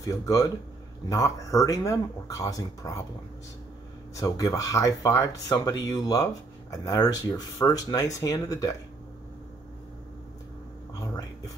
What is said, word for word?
feel good, not hurting them or causing problems. So give a high five to somebody you love, and there's your first nice hand of the day. All right. If